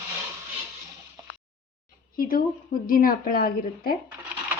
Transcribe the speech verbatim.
ಇದು ಉದ್ದಿನ ಹಪ್ಪಳ ಆಗಿರುತ್ತೆ.